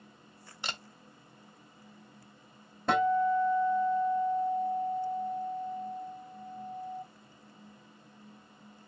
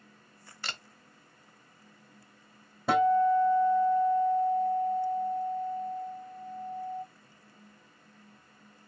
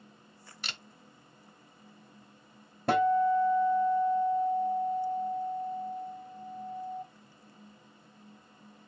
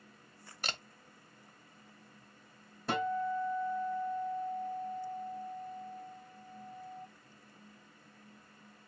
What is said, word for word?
(no speech)